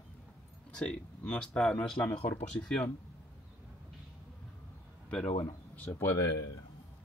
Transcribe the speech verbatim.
Sí, no está, no es la mejor posición, pero bueno, se puede,